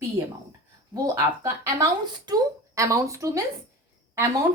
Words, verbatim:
P amount, वो आपका amounts to, amounts to means amount